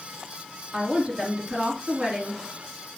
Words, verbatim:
I wanted them to put off the wedding.